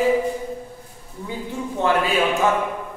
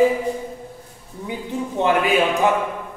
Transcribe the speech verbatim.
মৃত্যুর পর্বে অর্থাৎ